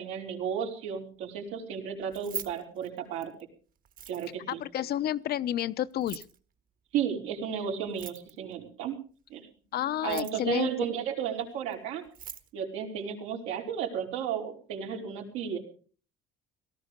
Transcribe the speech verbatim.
en el negocio, entonces eso siempre trato de buscar por esa parte, claro que sí. Ah, porque es un emprendimiento tuyo. Sí, es un negocio mío, sí, señorita. Ah, ah entonces, excelente. Algún día que tú vengas por acá, yo te enseño cómo se hace o de pronto tengas alguna actividad.